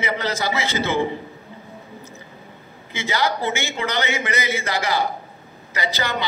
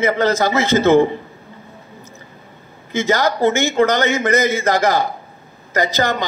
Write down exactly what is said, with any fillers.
मी आपल्याला सांगू इच्छितो की ज्या कोणी कोणालाही मिळेल ही जागा त्याच्या